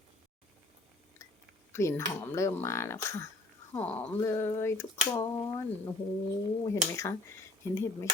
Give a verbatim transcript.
กลิ่นหอมเริ่มมาแล้วค่ะหอมเลยทุกคนโอ้โหเห็นไหมคะเห็นเห็ดไหม